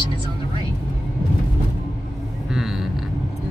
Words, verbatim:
is on the right. Hmm.